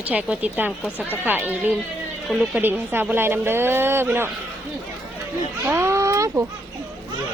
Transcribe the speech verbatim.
แชร์กดติดตามกดซับสไครต์อย่าลืมกดลูกกระดิ่งให้สาวบุไรนำเด้อพี่น้องว้าว